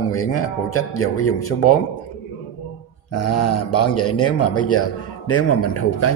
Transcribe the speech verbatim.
Nguyễn á, phụ trách vụ cái dùng số bốn. À, bởi vậy nếu mà bây giờ nếu mà mình thuộc cá